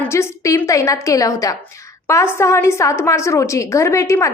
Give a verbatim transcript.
तैनात केल्या होत्या. पाच, सहा आणि सात मार्च रोजी घरभेटी